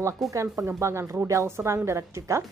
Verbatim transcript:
melakukan pengembangan rudal serang darat juga